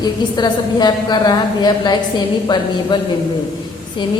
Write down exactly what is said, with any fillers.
ये किस तरह से बिहेव कर रहा है, behave like semi permeable membrane. Semi